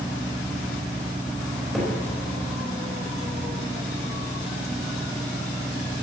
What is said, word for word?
(no speech)